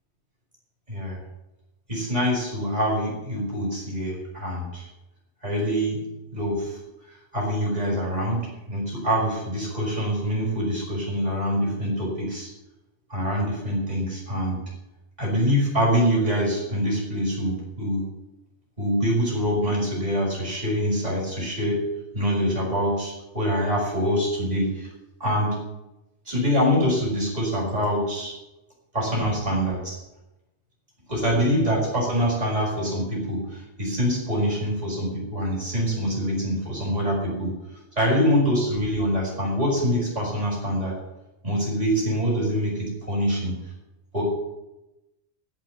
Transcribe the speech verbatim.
Yeah, it's nice to have you, you both here, and I really love having you guys around. You know, to have discussions, meaningful discussions around different topics, around different things, and I believe having you guys in this place will will, will be able to rub minds together to share insights, to share knowledge about what I have for us today. And today I want us to discuss about personal standards. Because I believe that personal standards for some people, it seems punishing for some people and it seems motivating for some other people. So I really want us to really understand what makes personal standard motivating, what does it make it punishing. But